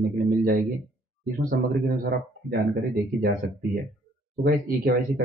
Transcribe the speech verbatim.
के लिए मिल जाएगी। इसमें सामग्री के अनुसार आपकी जानकारी देखी जा सकती है। तो गाइस ई केवाईसी